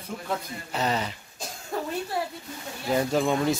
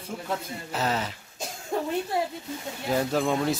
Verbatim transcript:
Soup খাচ্ছি। হ্যাঁ জয়ন্তর মামুনি